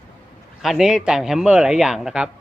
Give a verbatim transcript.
คันนี้แต่งแฮมเมอร์หลายอย่างนะครับ